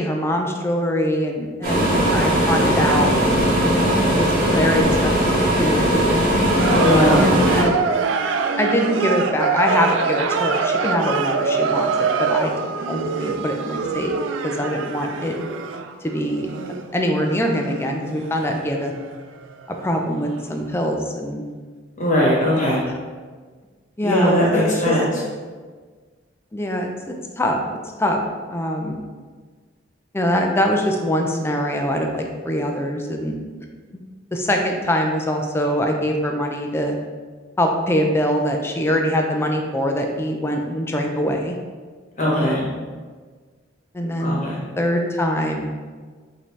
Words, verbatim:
Her mom's jewelry and everything I pointed out was very tough to do. I didn't give it back. I haven't given it to her. She can have it whenever she wants it, but I only put it in my safe because I didn't want it to be anywhere near him again because we found out he had a, a problem with some pills. And right, okay. Yeah, yeah, that makes sense. Yeah, it's it's tough. It's tough. Um, you know, that that was just one scenario out of like three others. And the second time was also I gave her money to help pay a bill that she already had the money for that he went and drank away. Okay. And then okay. third time,